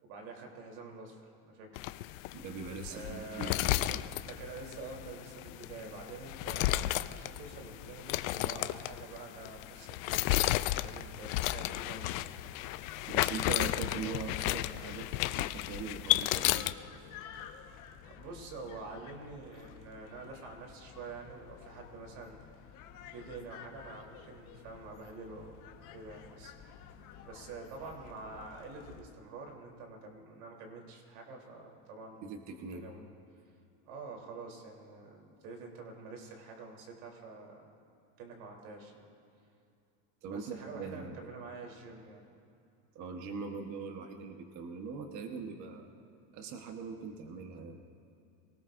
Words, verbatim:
وبعدها خدت الحزام الاصفر انا فاكر. ده بيبقى لسه آه، فاكر انا لسه اه كان لسه في البدايه. بعدين توصل للفيلم حاجه بقى ده انت شايف ان هو بص هو علمني ان انا ادافع عن نفسي شويه يعني. ولو في حد مثلا بيضايقني او حاجه انا ممكن فاهم ابهدله كده يعني. بس بس طبعا مع قله الاستمرار ان انت ما كم... ان انا ما كملتش في حاجه فطبعا دي التكنيك. الدنيا ب- اه خلاص يعني ابتديت انت ما تمارسش الحاجه ونسيتها فكأنك ما عملتهاش يعني. طب انت بس الحاجه الوحيده اللي مكمله معايا الجيم يعني. اه الجيم برضه هو الوحيد اللي بيكمل، ان هو تقريبا بيبقى اسهل حاجه ممكن تعملها يعني.